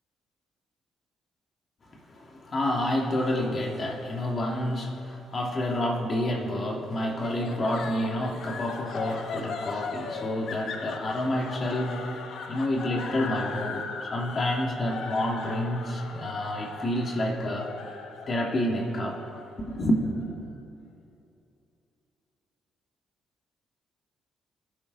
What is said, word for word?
Ah, I totally get that. You know, once after a rough day at work, my colleague brought me, you know, a cup of a hot filter coffee. So that uh, aroma itself, you know, it lifted my mood. Sometimes that warm drinks, uh, it feels like a therapy in a cup.